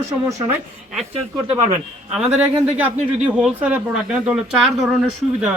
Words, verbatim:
সমস্যা নাই, এক্সচেঞ্জ করতে পারবেন। আমাদের এখান থেকে আপনি যদি হোলসেলে প্রোডাক্ট নেন তাহলে চার ধরনের সুবিধা